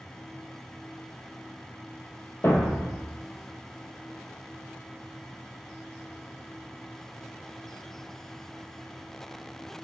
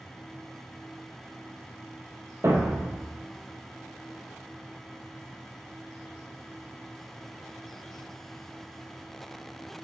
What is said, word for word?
(no speech)